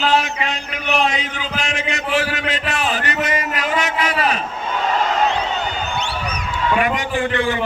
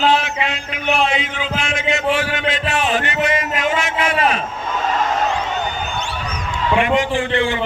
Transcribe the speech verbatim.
క్యాంటీన్లో ఐదు రూపాయలకే భోజనం పెట్టా అది పోయింది ఎవరా కాదా ప్రభుత్వ ఉద్యోగం